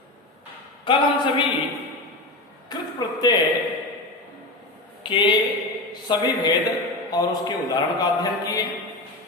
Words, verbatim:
कल हम सभी कृत प्रत्यय के सभी भेद और उसके उदाहरण का अध्ययन किए।